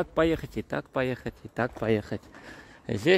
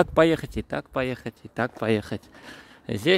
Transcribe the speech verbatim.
поехать, и так поехать, и так поехать. Здесь